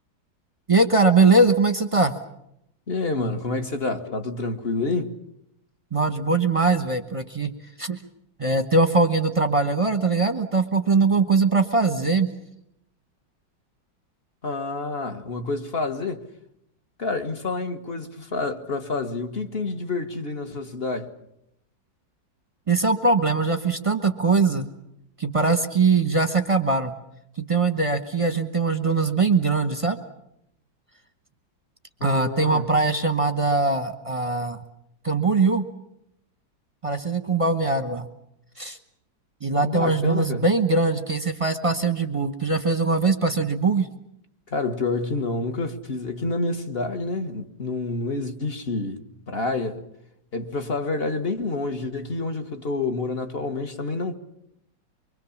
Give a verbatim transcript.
E aí, cara, beleza? Como é que você tá? E aí, mano, como é que você tá? Tá tudo tranquilo aí? Não, de boa demais, velho, por aqui. É, tem uma folguinha do trabalho agora, tá ligado? Eu tava procurando alguma coisa pra fazer. Ah, uma coisa pra fazer? Cara, em falar em coisas pra fa- pra fazer, o que que tem de divertido aí na sua cidade? Esse é o problema, eu já fiz tanta coisa que parece que já se acabaram. Tu tem uma ideia, aqui a gente tem umas dunas bem grandes, sabe? Ah, tem uma Ah, praia chamada ah, Camboriú, parecida com Balneário lá. E lá que tem umas bacana, dunas cara. bem grandes, que aí você faz passeio de bug. Tu já fez alguma vez passeio de bug? Cara, o pior é que não, nunca fiz. Aqui na minha cidade, né, não, não existe praia. É, pra falar a verdade, é bem longe. E aqui onde eu tô morando atualmente também não.